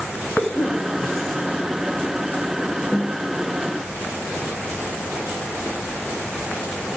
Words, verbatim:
(no speech)